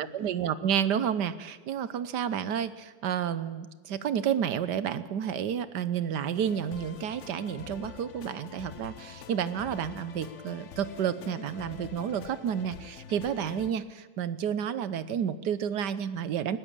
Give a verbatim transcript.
cũng bị ngọc ngang, đúng hông nè? Nhưng mà không sao bạn ơi, ờm, sẽ có những cái mẹo để bạn cũng thể, à, nhìn lại, ghi nhận những cái trải nghiệm trong quá khứ của bạn. Tại thật ra như bạn nói là bạn làm việc, ờ, cực lực nè, bạn làm việc nỗ lực hết mình nè, thì với bạn đi nha, mình chưa nói là về cái mục tiêu tương lai nha, mà giờ đánh